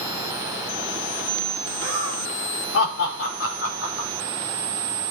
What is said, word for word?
(no speech)